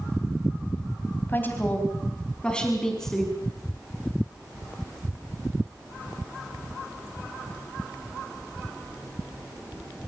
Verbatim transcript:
twenty-four. Russian beet soup.